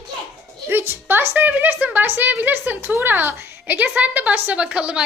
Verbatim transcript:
üç. Başlayabilirsin, başlayabilirsin Tuğra. Ege sen de başla bakalım